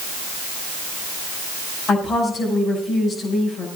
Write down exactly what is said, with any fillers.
I positively refused to leave her.